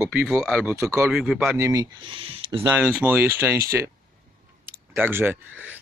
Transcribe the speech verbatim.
po piwo albo cokolwiek wypadnie mi, znając moje szczęście. Także